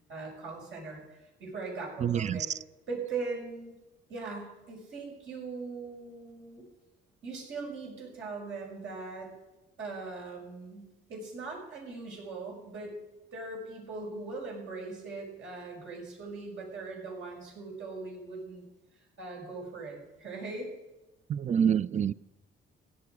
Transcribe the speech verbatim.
uh, call center before I got promoted. Yes. But then, yeah, I think you you still need to tell them that um, it's not unusual, but there are people who will embrace it uh, gracefully, but there are the ones who totally wouldn't uh, go for it, right? Mm-mm.